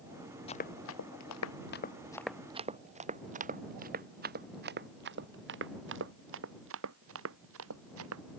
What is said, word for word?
(no speech)